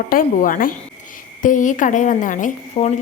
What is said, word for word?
കോട്ടയം പോവാണേ. ഈ കടയിൽ വന്നാണേ ഫോണിൽ